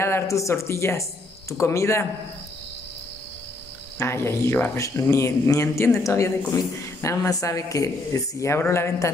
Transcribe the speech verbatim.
a dar tus tortillas, tu comida. Ay, ahí va, ni, ni entiende todavía de comida. Nada más sabe que si abro la ventana